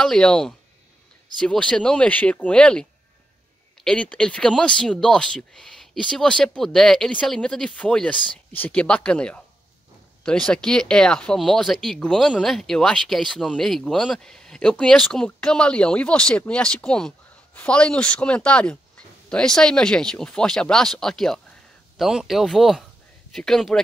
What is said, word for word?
leão, se você não mexer com ele, ele, ele fica mansinho, dócil. E se você puder, ele se alimenta de folhas. Isso aqui é bacana aí, ó. Então isso aqui é a famosa iguana, né? Eu acho que é esse nome mesmo, iguana. Eu conheço como camaleão. E você, conhece como? Fala aí nos comentários. Então é isso aí, minha gente. Um forte abraço. Aqui, ó. Então eu vou ficando por aqui.